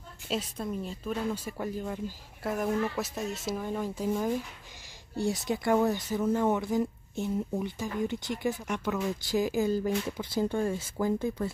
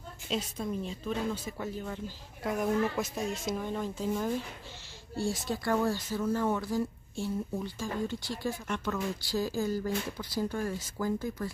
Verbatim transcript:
esta miniatura, no sé cuál llevarme. Cada uno cuesta diecinueve noventa y nueve. Y es que acabo de hacer una orden en Ulta Beauty, chicas. Aproveché el veinte por ciento de descuento y pues